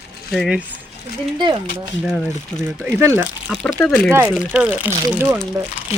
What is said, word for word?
ഇതിന്റെ ഉണ്ട് ഇതാണ് എടുത്തത് കേട്ടോ. ഇതല്ല അപ്പുറത്തേതല്ലേ എടുത്തത്. ഇതുണ്ട്.